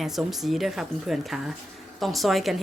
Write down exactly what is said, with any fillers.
สมศรีด้วยค่ะเพื่อนๆค่ะต้องซอยกัน